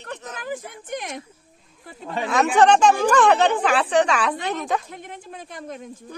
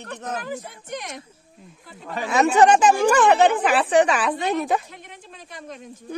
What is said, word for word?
आम छोरा त गरी हाँस्यो त हाँस्दै नि त।